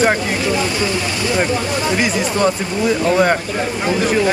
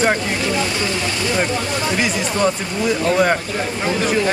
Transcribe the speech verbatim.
Всякі різні ситуації були, але вийшло